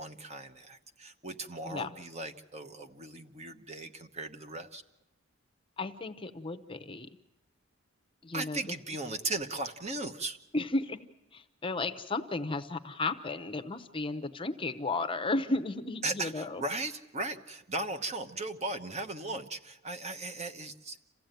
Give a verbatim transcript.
one kind act. Would tomorrow No. be like a a really weird day compared to the rest? I think it would be. You I know, think this it'd be on the ten o'clock news. They're like, "Something has ha happened. It must be in the drinking water." You know? Right? Right. Donald Trump, Joe Biden having lunch. I I I I it's